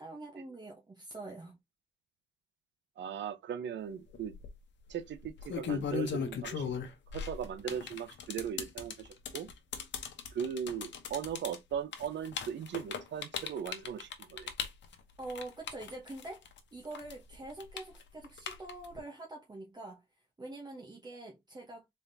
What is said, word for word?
사용해 본 게 없어요. 아, 그러면 그 챗지피티가 Clicking buttons on a controller. 커서가 만들어준 방식 그대로 이제 사용하셨고, 그 언어가 어떤 언어인지 인지 못한 채로 완성을 시킨 거네요. 어, 그쵸. 이제 근데 이거를 계속 계속 계속 시도를 하다 보니까, 왜냐면 이게 제가